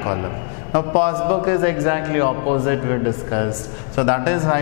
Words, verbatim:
column. Now passbook is exactly opposite we discussed. So that is why